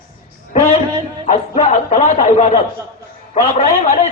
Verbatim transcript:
dan asma' salat ibadat. Kalau Ibrahim